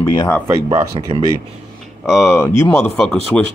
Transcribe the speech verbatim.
being how fake boxing can be. Uh, you motherfuckers switched